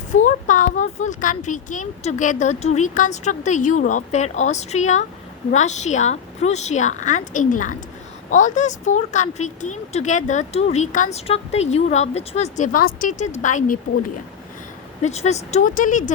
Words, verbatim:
Four powerful countries came together to reconstruct the Europe where Austria, Russia, Prussia and England. All these four countries came together to reconstruct the Europe which was devastated by Napoleon, which was totally